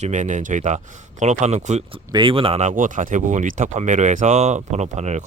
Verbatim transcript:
요즘에는 저희다 번호판은 구, 구, 매입은 안 하고 다 대부분 위탁 판매로 해서 번호판을